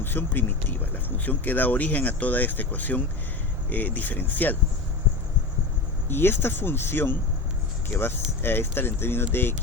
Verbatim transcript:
función primitiva, la función que da origen a toda esta ecuación eh, diferencial. Y esta función, que va a estar en términos de x,